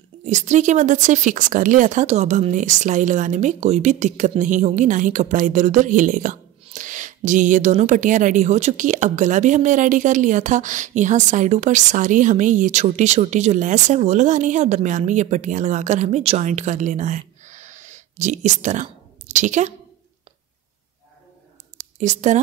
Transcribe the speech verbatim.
इस्त्री की मदद से फिक्स कर लिया था, तो अब हमने सिलाई लगाने में कोई भी दिक्कत नहीं होगी, ना ही कपड़ा इधर उधर हिलेगा। जी ये दोनों पट्टियाँ रेडी हो चुकी। अब गला भी हमने रेडी कर लिया था। यहाँ साइडों पर सारी हमें ये छोटी छोटी जो लेस है वो लगानी है और दरमियान में ये पट्टियाँ लगाकर हमें जॉइंट कर लेना है जी, इस तरह। ठीक है, इस तरह